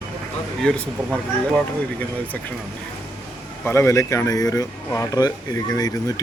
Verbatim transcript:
ഈ ഒരു സൂപ്പർ മാർക്കറ്റിൽ വാട്ടർ ഇരിക്കുന്ന ഒരു സെക്ഷനാണ്. പല വിലയ്ക്കാണ് ഈ ഒരു വാട്ടർ ഇരിക്കുന്നത്. ഇരുന്നൂറ്റി